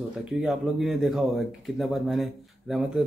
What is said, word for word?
होता है, क्योंकि आप लोग भी ने देखा होगा कि कितना बार मैंने रहमत